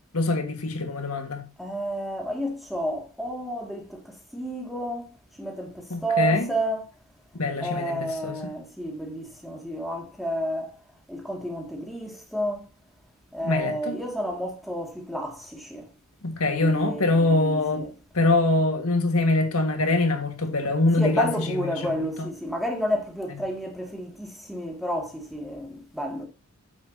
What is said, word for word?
Lo so che è difficile come domanda. Eh, ma io c'ho o delitto e castigo, cime Ok, tempestose, bella, ci vede pestosa. eh, sì, bellissimo, sì, ho anche il Conte di Montecristo. Mai letto? Eh, io sono molto sui classici, Ok, io no, quindi però, sì. però non so se hai mai letto Anna Karenina, molto bello, è uno Sì, è dei bello classici che mi pure piace quello, sì, molto. sì. Magari non è proprio Sì. tra i miei preferitissimi, però sì, sì, è bello.